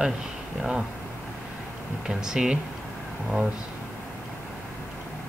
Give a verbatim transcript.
Uh, yeah, you can see how